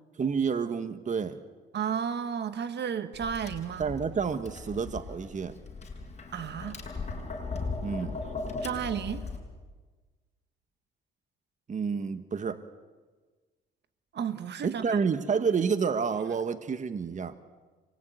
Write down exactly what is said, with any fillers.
从一而终，对。哦，她是张爱玲吗？但是她丈夫死得早一些。啊？嗯。张爱玲？嗯，不是。哦，不是哎，张。但是你猜对了一个字儿啊，我我提示你一下。